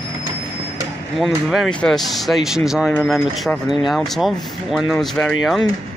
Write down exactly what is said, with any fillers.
One of the very first stations I remember travelling out of when I was very young.